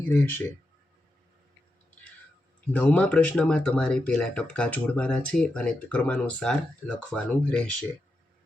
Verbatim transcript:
રહેશે। નવમા પ્રશ્નમાં તમારે પહેલા ટપકા જોડવાના છે અને ક્રમાનુસાર લખવાનું રહેશે।